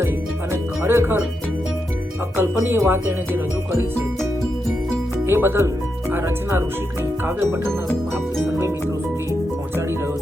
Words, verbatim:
અને ખરેખર અકલ્પનીય વાત એણે જે રજૂ કરી છે એ બદલ આ રચના ઋષિકની કાવ્ય પઠનના રૂપમાં આપણે સર્વે મિત્રો સુધી પહોંચાડી રહ્યો